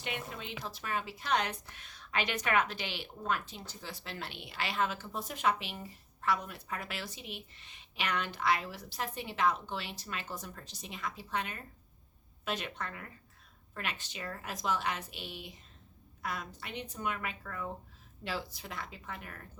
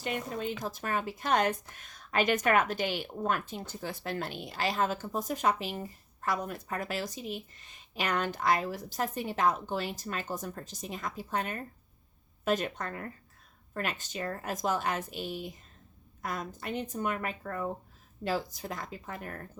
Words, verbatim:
Today I'm going to wait until tomorrow because I did start out the day wanting to go spend money. I have a compulsive shopping problem. It's part of my O C D. And I was obsessing about going to Michael's and purchasing a happy planner, budget planner for next year, as well as a, um, I need some more micro notes for the happy planner